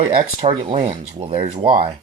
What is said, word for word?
X target lands. Well, there's why.